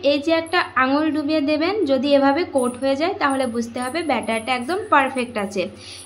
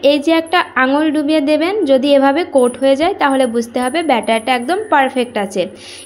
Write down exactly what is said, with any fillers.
এই যে একটা আঙুল ডুবিয়ে দেবেন, যদি এভাবে কোট হয়ে যায় তাহলে বুঝতে হবে ব্যাটারটা একদম পারফেক্ট আছে।